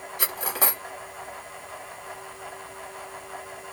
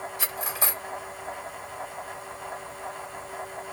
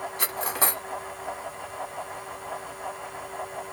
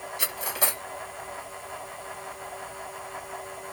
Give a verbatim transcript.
(no speech)